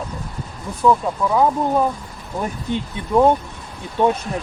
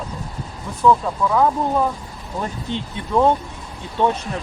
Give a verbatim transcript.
Висока парабола, легкий кидок і точне